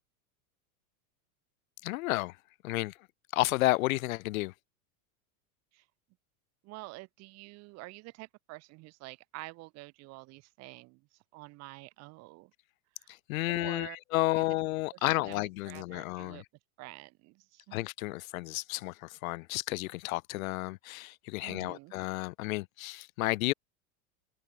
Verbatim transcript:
I don't know. I mean, off of that, what do you think I could do? Well, uh, do you are you the type of person who's like, I will go do all these things on my own? Mm, Or are you the type of no, I person don't that like would doing it on my rather do own. it with friends? I think doing it with friends is so much more fun just because you can talk to them, you can hang out with Mhm. them. I mean, my ideal